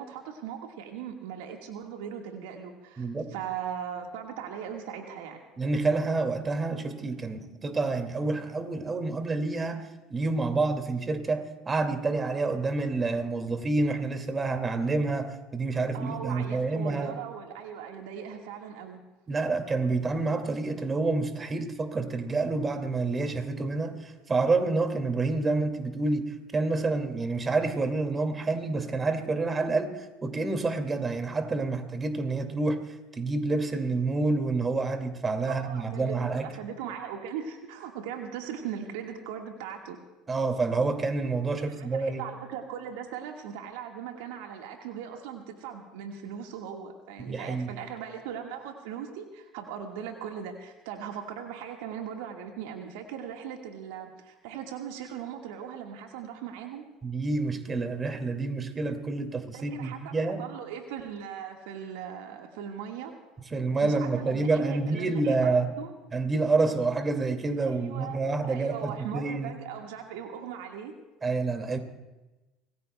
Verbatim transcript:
اتحطّت في موقف يا عيني ما لقيتش برضه غيره تلجأ له، بالضبط. فصعبت عليّا أوي ساعتها يعني. لإن خالها وقتها شُفتِ كان حاططها يعني أول ح أول أول مقابلة ليها ليهم مع بعض في الشركة، قعد يتريق عليها قدّام الموظفين وإحنا لسه بقى هنعلّمها ودي مش عارف لسه آه وعيّل هنفهّمها. وهو وال أيوه، أيوه ضايقها فعلًا أوي. لأ، لأ، كان بيتعامل معاها بطريقة اللي هو مستحيل تفكّر تلجأ له بعد ما اللي هي شافته منها، فعلى الرغم إن هو كان إبراهيم زي ما أنتِ بتقولي كان مثلًا يعني مش عارف يورّي لها إن هو محامي، بس كان عارف يورّي لها على الأقل وكإنه صاحب جدع، يعني حتى لمّا احتاجته إن هي تروح تجيب لبس من المول وإن هو قعد يدفع لها آه معزمة على خدته الأكل. خدته معاها وكان وكانت بتصرف من الcredit card بتاعته. آه، فاللي هو كان الموضوع شُفتِ اللي ساعتها هو قالت له: إيه. "على فكرة كل ده سَلَف وتعالَ أعزمك أنا على الأكل." وهي أصلًا بتدفع من فلوسه هو، فيعني دي في الآخ في حقيقة. الآخر بقى قالت له: "لمّا آخُد فلوسي هابقى أرُد لك كل ده." طيب هافكّرك بحاجة كمان برضه عجبتني أوي، فاكر رحلة ال رحلة شرم الشيخ اللي هم طلعوها لمّا حسن راح معاهم؟ دي مشكلة، الرحلة دي مشكلة بكل التفاصيل فاكر اللي حسن فيها. حصل له إيه في ال في ال في المَيّة؟ في المَيّة مش لمّا عارفة كان تقريبًا إيه لمّا قنديل جه قرصه قنديل قرصه أو حاجة زي كده أيوه، ومرّة واحدة جاله أيوه، والمَيّة حساسية. فجأة ومش عارفة إيه وأُغمى عليه. أيوه، لا، لأ